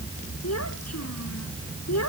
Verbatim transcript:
Your turn. Your